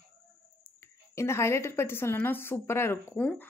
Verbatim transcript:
இந்த ஹைலைட்டர் பற்றி சொல்லணும்னா சூப்பராக இருக்கும்.